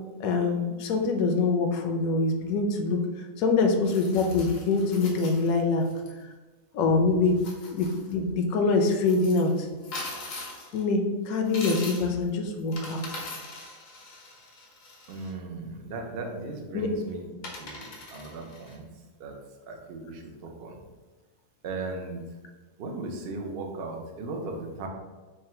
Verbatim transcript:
um something does not work for you, or it's beginning to look, something that's supposed to be purple is beginning to look like lilac, or maybe the, the, the color is fading out, you may carry your slippers and just walk out. Mm, that that this brings me to another point that I feel we should talk on. And when we say workout, a lot of the time